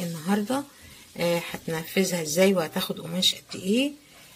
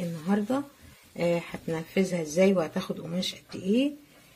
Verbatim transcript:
النهارده آه هتنفذها ازاي وهتاخد قماش قد ايه.